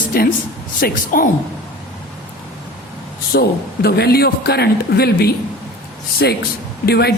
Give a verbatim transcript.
resistance six ohm. So the value of current will be six divided